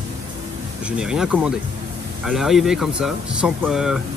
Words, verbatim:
Je n'ai rien commandé. À l'arrivée comme ça, sans... Euh,